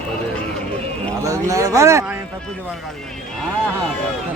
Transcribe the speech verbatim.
తక్కువ